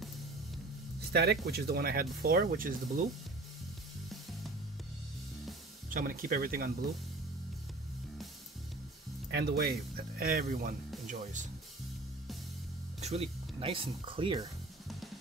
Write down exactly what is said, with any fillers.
static, which is the one I had before, which is the blue. So I'm going to keep everything on blue. And the wave that everyone enjoys. It's really nice and clear.